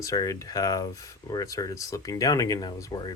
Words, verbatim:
started to have where it started slipping down again. I was worried